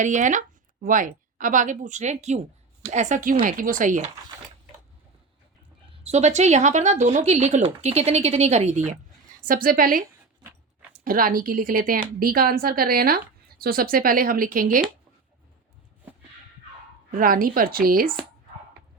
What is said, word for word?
ये है ना वाई। अब आगे पूछ रहे हैं क्यों, ऐसा क्यों है कि वो सही है। सो so, बच्चे यहाँ पर ना दोनों की लिख लो कि कितनी कितनी खरीदी है। सबसे पहले रानी की लिख लेते हैं, डी का आंसर कर रहे हैं ना। सो so, सबसे पहले हम लिखेंगे रानी परचेज